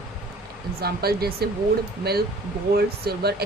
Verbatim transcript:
example जैसे would, milk, gold, silver